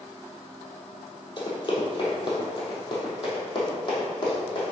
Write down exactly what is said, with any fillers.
(no speech)